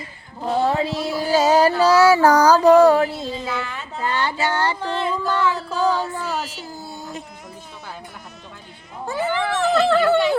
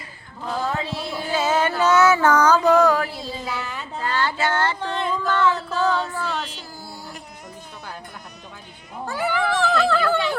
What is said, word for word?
ভরিলে নয়ন ভরিলা রাধা তোমার কলসি।